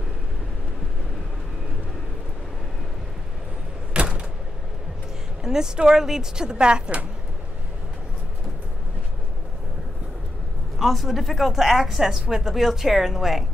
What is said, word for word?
And this door leads to the bathroom. Also difficult to access with the wheelchair in the way.